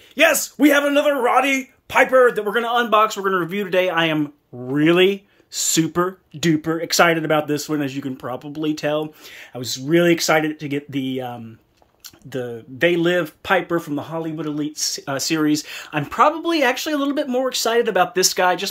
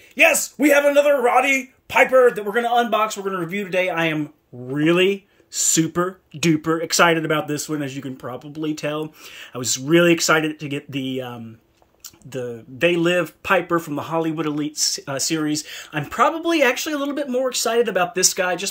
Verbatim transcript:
Yes, we have another Roddy Piper that we're going to unbox, we're going to review today. I am really super duper excited about this one, as you can probably tell. I was really excited to get the um, the They Live Piper from the Hollywood Elite uh, series. I'm probably actually a little bit more excited about this guy just